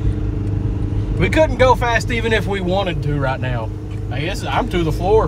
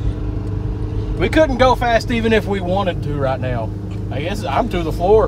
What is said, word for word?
We couldn't go fast even if we wanted to right now. I guess I'm to the floor.